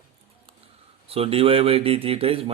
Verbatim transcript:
So dy by d theta is